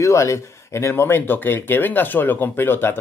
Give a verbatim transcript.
individuales, en el momento que el que venga solo con pelota